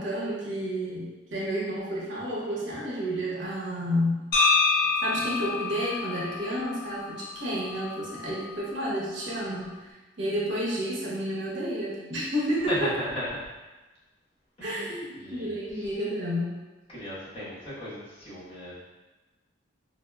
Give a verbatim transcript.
Contando que que aí meu irmão foi e falou, falou assim: "Ah, Júlia, ah, sabe de quem que eu cuidei quando era criança?" Ela falou: "De quem?" Ela falou assim aí ele foi e falou: "Ah, da Tiziana." E aí depois disso a menina me odeia. Virei inimiga dela. Criança tem muita coisa de ciúme, né?